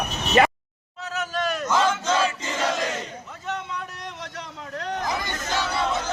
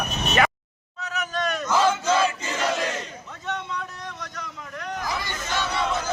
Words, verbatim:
ವಜಾ ಮಾಡಿ ವಜಾ ಮಾಡಿ